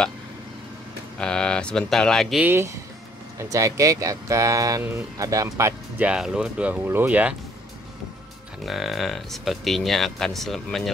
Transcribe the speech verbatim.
uh, sebentar lagi Encekek akan ada empat jalur dua hulu ya, karena sepertinya akan menyelesaikan